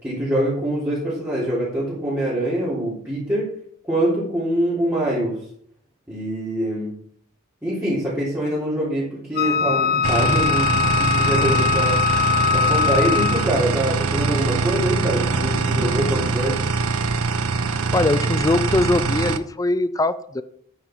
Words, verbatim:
Que aí tu joga com os dois personagens, joga tanto com o Homem-Aranha, o Peter, quanto com o Miles. E, enfim, só que esse eu ainda não joguei porque tava muito tarde, eu não tinha coisa pra, pra comprar. E isso, cara, tá fazendo alguma coisa aí, cara? Você jogou qualquer coisa? Olha, o último jogo que eu joguei ali foi o Call of Duty.